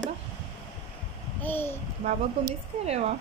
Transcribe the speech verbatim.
बाबा को मिस कर रहे हो आप?